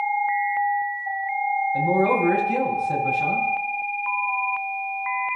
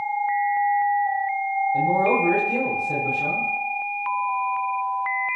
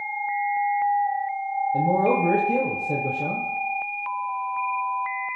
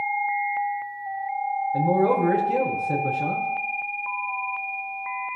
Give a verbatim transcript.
"And moreover it kills," said Beauchamp.